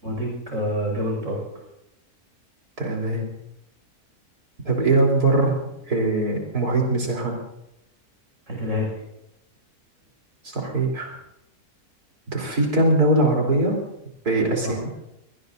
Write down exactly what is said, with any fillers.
مضيق آه، جبل طارق. تمام. طب إيه أكبر آه، محيط مساحة؟ الهادي. صحيح. طب في كام دولة عربية في آسيا؟